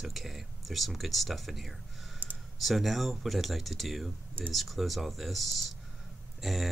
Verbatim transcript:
okay? There's some good stuff in here. So now what I'd like to do is close all this, and